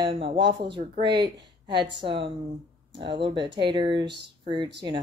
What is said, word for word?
My waffles were great. Had some, a little bit of taters, fruits, you know.